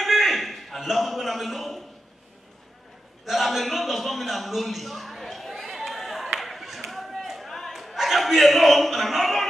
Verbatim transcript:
I love it when I'm alone. That I'm alone does not mean I'm lonely. I can be alone, but I'm not lonely.